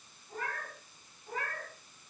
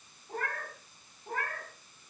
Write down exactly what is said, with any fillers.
(no speech)